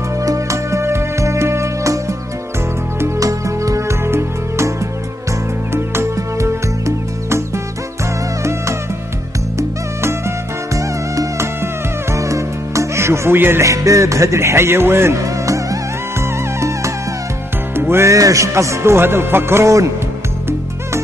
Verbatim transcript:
شوفوا يا الحباب هاد الحيوان واش قصدو هذا الفكرون